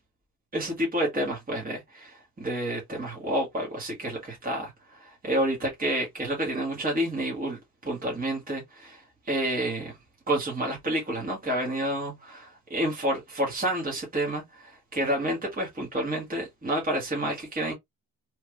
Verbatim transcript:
ese tipo de temas, pues, de, de temas woke o algo así, que es lo que está eh, ahorita, que, que es lo que tiene mucho a Disney ul- puntualmente eh, con sus malas películas, ¿no? Que ha venido enfor- forzando ese tema, que realmente, pues, puntualmente no me parece mal que quieran